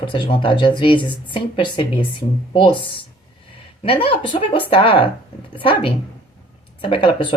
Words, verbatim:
força de vontade, às vezes, sem perceber, se impôs, né? Não, a pessoa vai gostar, sabe? Sabe aquela pessoa